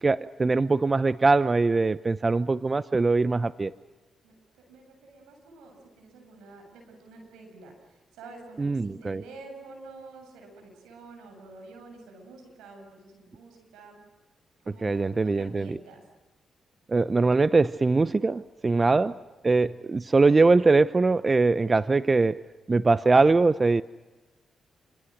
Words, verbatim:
que tener un poco más de calma y de pensar un poco más, suelo ir más a pie. Me refería más como si tienes alguna, de pronto una regla, ¿sabes? Como Mm, sin ok. teléfono, cero conexión, o modo avión y solo música, o incluso sin música, Ok, ya ¿cómo, entendí, cómo ya te entendí. ambientas? Eh, normalmente es sin música, sin nada. Eh, solo llevo el teléfono eh, en caso de que me pase algo, o sea,